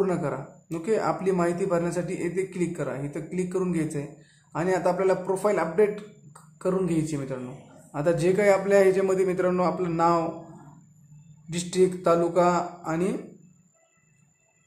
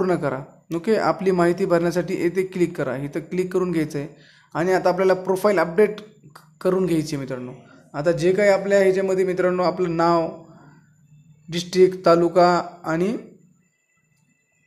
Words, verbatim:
पूर्ण करा. ओके, आपली माहिती भरण्यासाठी इथे क्लिक करा. इथं क्लिक करून घ्यायचं आहे आणि आता आपल्याला प्रोफाईल अपडेट करून घ्यायची मित्रांनो. आता जे काही आपल्या ह्याच्यामध्ये मित्रांनो आपलं नाव, डिस्ट्रिक्ट, तालुका आणि